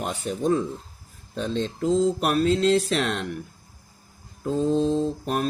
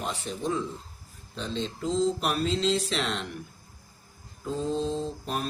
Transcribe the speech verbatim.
Possible. তাহলে two combination two